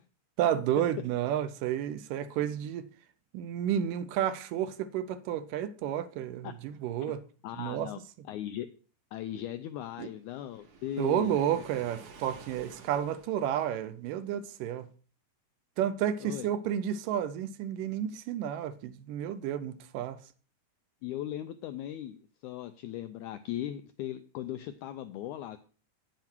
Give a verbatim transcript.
Tá doido? Não, isso aí, isso aí é coisa de um menino, um cachorro que você põe pra tocar e toca, de boa. Ah, não. Nossa. Aí, já- aí já é demais. Não, Ô, você. louco, é, toque, é escala natural, é. Meu Deus do céu. Tanto é que se eu Oi. aprendi sozinho, sem ninguém nem me ensinar, porque, meu Deus, é muito fácil. E eu lembro também, só te lembrar aqui, você- quando eu chutava bola.